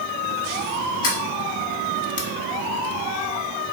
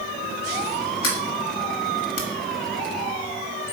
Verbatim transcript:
(no speech)